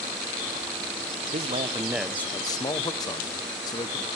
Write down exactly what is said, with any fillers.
His lamp and Ned's had small hooks on them, so they could